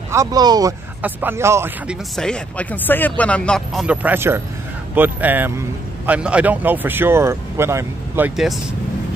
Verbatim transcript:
Hablo Espanol. I can't even say it. I can say it when I'm not under pressure, but um, I'm, I don't know for sure when I'm like this.